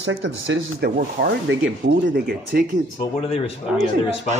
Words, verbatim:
Sector, the citizens that work hard, they get booted, they get tickets. But what are they responding? I mean, are they responding?